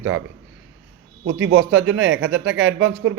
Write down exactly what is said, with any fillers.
হবে। প্রতি বস্তার জন্য এক হাজার টাকা অ্যাডভান্স করবে।